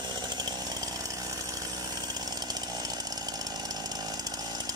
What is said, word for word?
(no speech)